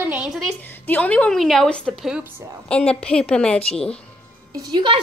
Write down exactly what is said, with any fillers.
the names of these. The only one we know is the poop, so. And the poop emoji. If you guys